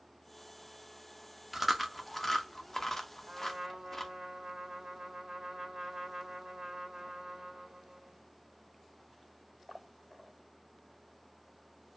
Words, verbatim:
(no speech)